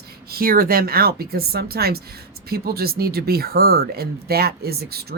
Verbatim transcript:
hear them out, because sometimes people just need to be heard, and that is extreme.